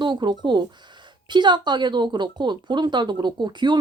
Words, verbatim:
도 그렇고 피자 가게도 그렇고 보름달도 그렇고 귀요미